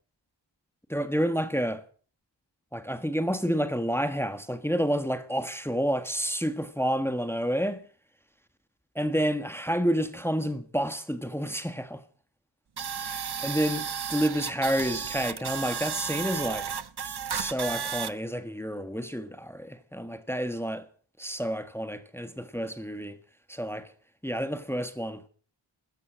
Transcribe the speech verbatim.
They're they're in like a like I think it must have been like a lighthouse, like you know the ones like offshore, like super far middle of nowhere. And then Hagrid just comes and busts the door down, and then delivers Harry his cake. And I'm like, that scene is like so iconic. He's like, "You're a wizard, Harry," and I'm like, that is like so iconic, and it's the first movie. So like, yeah, I think the first one.